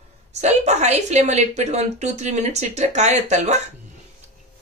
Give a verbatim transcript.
ಸ್ವಲ್ಪ high flame ಅಲ್ಲಿ ಇಟ್ಬಿಟ್ಟು ಒಂದು ಟೂ ತ್ರೀ ಮಿನಿಟ್ಸ್ ಇಟ್ರೆ ಕಾಯತ್ತಲ್ವಾ.